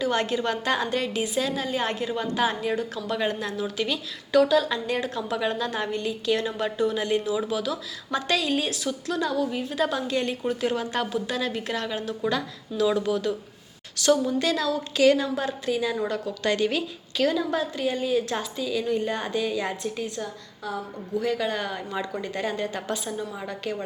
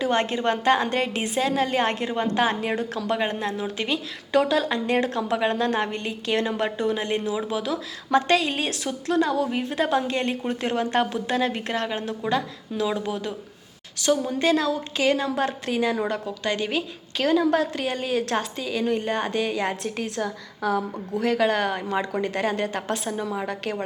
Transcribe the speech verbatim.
ಆಗಿರುವಂಥ ಅಂದರೆ ಡಿಸೈನಲ್ಲಿ ಆಗಿರುವಂಥ ಹನ್ನೆರಡು ಕಂಬಗಳನ್ನು ನೋಡ್ತೀವಿ. ಟೋಟಲ್ ಹನ್ನೆರಡು ಕಂಬಗಳನ್ನು ನಾವಿಲ್ಲಿ ಕೇವ್ ನಂಬರ್ ಟೂನಲ್ಲಿ ನೋಡ್ಬೋದು. ಮತ್ತು ಇಲ್ಲಿ ಸುತ್ತಲೂ ನಾವು ವಿವಿಧ ಭಂಗಿಯಲ್ಲಿ ಕುಳಿತಿರುವಂಥ ಬುದ್ಧನ ವಿಗ್ರಹಗಳನ್ನು ಕೂಡ ನೋಡ್ಬೋದು. ಸೊ ಮುಂದೆ ನಾವು ಕೇವ್ ನಂಬರ್ ತ್ರೀನ ನೋಡೋಕೆ ಹೋಗ್ತಾ ಇದ್ದೀವಿ. ಕೇವ್ ನಂಬರ್ ತ್ರೀಯಲ್ಲಿ ಜಾಸ್ತಿ ಏನೂ ಇಲ್ಲ, ಅದೇ ಆ್ಯಸ್ ಇಟ್ ಈಸ್ ಗುಹೆಗಳ ಮಾಡ್ಕೊಂಡಿದ್ದಾರೆ, ಅಂದರೆ ತಪಸ್ಸನ್ನು ಮಾಡೋಕ್ಕೆ